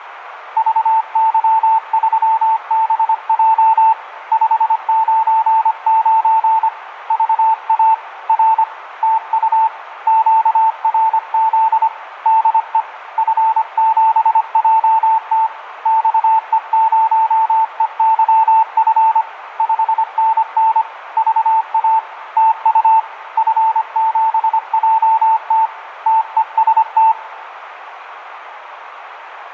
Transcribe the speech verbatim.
(no speech)